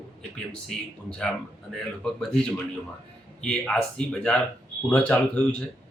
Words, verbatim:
APMC, Unjha અને લગભગ બધી જ મંડીઓમાં એ આજથી બજાર પુનઃ ચાલુ થયું છે